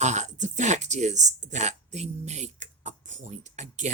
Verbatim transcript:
Uh, the fact is that they make a point again.